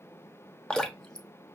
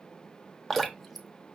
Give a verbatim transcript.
(no speech)